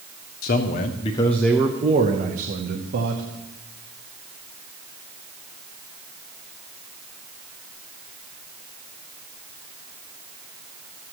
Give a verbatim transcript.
Some went because they were poor in Iceland and thought,